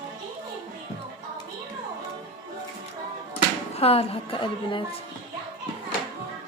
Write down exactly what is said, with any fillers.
حال هكا البنات.